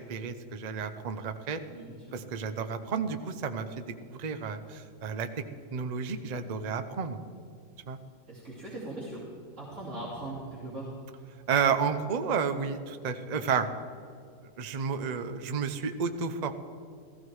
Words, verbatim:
préféré, ce que j'allais apprendre après, parce que j'adore apprendre. Du coup, ça m'a fait découvrir, heu heu, la technologie que j'adorais apprendre, tu vois? Heu, en gros, heu, oui, tout à fait. Enfin, je me, heu, je me suis auto for